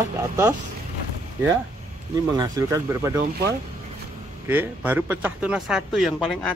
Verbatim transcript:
ke atas ya. Ini menghasilkan berapa dompol? Oke, baru pecah tunas satu yang paling atas.